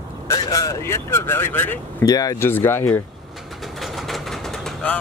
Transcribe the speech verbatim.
Uh, you guys go to Valley Verde? Yeah, I just got here.